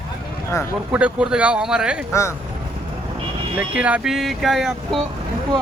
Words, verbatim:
गुरकुटे खुर्द गांव हमारा है, लेकिन अभी क्या है आपको इनको